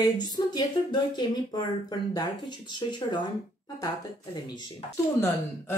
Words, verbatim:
Gjysmë tjetër do kemi për për ndarkë që të shoqërojmë patatet edhe mishin. Tunën